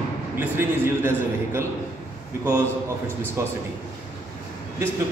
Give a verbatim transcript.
Glycerin is used as a vehicle because of its viscosity. This